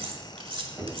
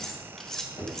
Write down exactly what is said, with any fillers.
(no speech)